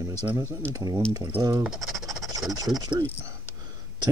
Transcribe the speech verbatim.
twenty-one, twenty-five, straight, straight, straight.